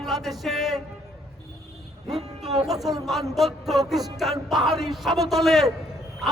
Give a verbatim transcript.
বাংলাদেশে হিন্দু মুসলমান বৌদ্ধ খ্রিস্টান পাহাড়ি সমতলে